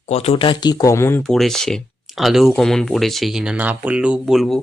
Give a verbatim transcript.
কতটা কি কমন পড়েছে, আদৌ কমন পড়েছে কিনা, না পড়লেও বলবো